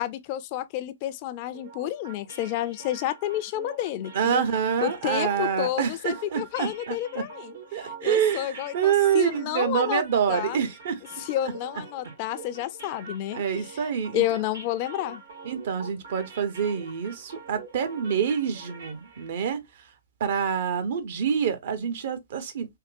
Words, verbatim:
sabe que eu sou aquele personagem purinho, né? Que você já, você já até me chama dele. Uh-huh, o tempo uh... todo você fica falando dele pra mim. Eu sou igual. Então, Ai, se não meu nome anotar, é Dori. Se eu não anotar, você já sabe, né? É isso aí. Eu não vou lembrar. Então, a gente pode fazer isso até mesmo, né? Para no dia, a gente já, assim,